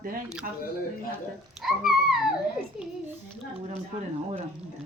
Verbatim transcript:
ওরম করে না ওরম